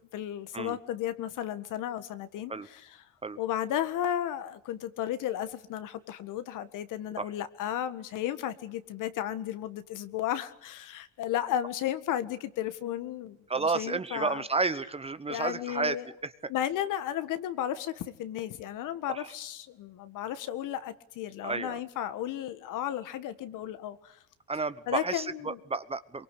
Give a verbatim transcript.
في إمم. الصداقة ديّة مثلًا سَنة أو سَنتين، حلو، حلو. وبعدها كنت اضطريت للأسف إن أنا أحُط حدود، ابتديت إن أنا أقول صح. لأ، مش هينفع تيجي تباتي عندي لمدة أسبوع، لأ، صح. مش هينفع أدّيك التليفون، مش خلاص امشي بقى هينفع مش عايزِك، مش مش عايزِك في يعني حياتي. مع إن أنا أنا بجد ما باعرفش أكسف الناس، يعني أنا ما صح. باعرفش ما باعرفش أقول لأ كتير، لو أنا أيوه. ينفع أقول آه على الحاجة أكيد باقول آه، أنا فده باحسِّك ب كان ب ب ب